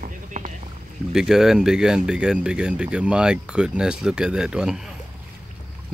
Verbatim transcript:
Bigger and bigger and bigger and bigger and bigger. My goodness, look at that one.